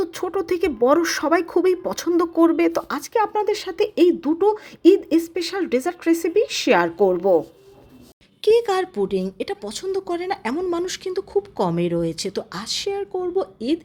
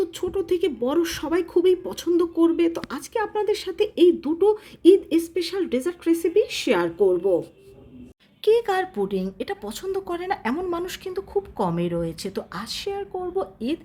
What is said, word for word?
তো ছোট থেকে বড় সবাই খুবই পছন্দ করবে। তো আজকে আপনাদের সাথে এই দুটো Eid special dessert recipe share করব। কেক আর পুডিং এটা পছন্দ করে না এমন মানুষ কিন্তু খুব কমই রয়েছে। তো আজ শেয়ার করব ঈদ